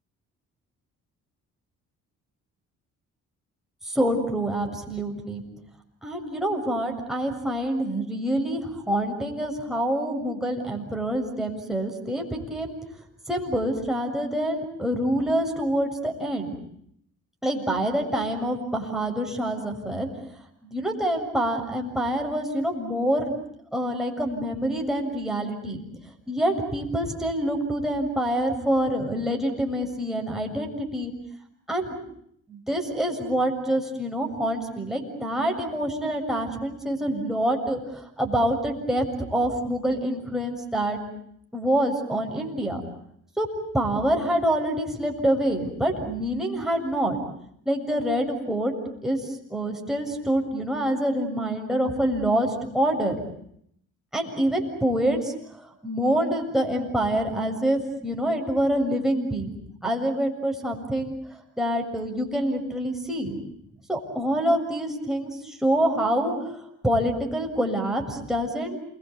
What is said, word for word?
So true, absolutely. And you know what I find really haunting is how Mughal emperors themselves they became symbols rather than rulers towards the end. Like by the time of Bahadur Shah Zafar, you know the empa- empire was you know more uh, like a memory than reality. Yet people still look to the empire for legitimacy and identity, and this is what just you know haunts me. Like that emotional attachment says a lot about the depth of Mughal influence that was on India. So power had already slipped away, but meaning had not. Like the red fort is uh, still stood you know as a reminder of a lost order, and even poets mourned the empire as if you know it were a living being, as if it were something that uh, you can literally see. So all of these things show how political collapse doesn't